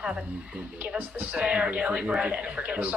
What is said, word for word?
heaven. Give us this day our daily bread, and forgive us